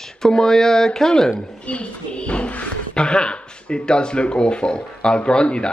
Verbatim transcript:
For my uh, Canon. Perhaps it does look awful, I'll grant you that.